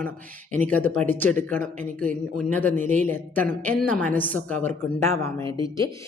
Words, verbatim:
എനിക്കത് പഠിച്ചെടുക്കണം, എനിക്ക് ഉന്നത നിലയിലെത്തണം എന്ന മനസ്സൊക്കെ അവർക്ക് ഉണ്ടാവാൻ വേണ്ടിയിട്ട്